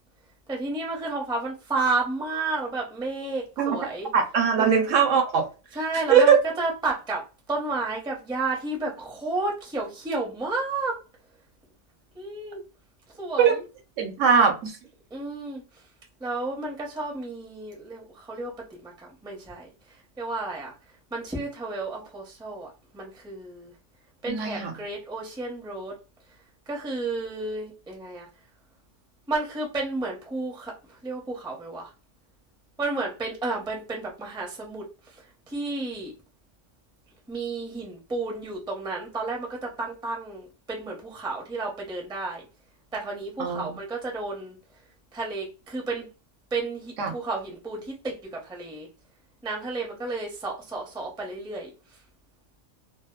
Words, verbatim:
แต่ที่นี่มันคือท้องฟ้ามันฟ้ามากแล้วแบบเมฆสวยอ่าเราเล็งภาพออกใช่แล้วมันก็จะตัดกับต้นไม้กับหญ้าที่แบบโคตรเขียวเขียวมากสวยเห็นภาพอืมแล้วมันก็ชอบมีเรียกเขาเรียกว่าประติมากรรมไม่ใช่เรียกว่าอะไรอ่ะมันชื่อ twelve Apostle อ่ะมันคือเป็นแถบ Great Ocean Road ก็คือยังไงอ่ะมันคือเป็นเหมือนภูเรียกว่าภูเขาไหมวะมันเหมือนเป็นเออเป็นเป็นแบบมหาสมุทรที่มีหินปูนอยู่ตรงนั้นตอนแรกมันก็จะตั้งๆเป็นเหมือนภูเขาที่เราไปเดินได้แต่คราวนี้ภูเขามันก็จะโดนทะเลคือเป็นเป็นภูเขาหินปูนที่ติดอยู่กับทะเลน้ำทะเลมันก็เลยเสาะเสาะเสาะไปเรื่อย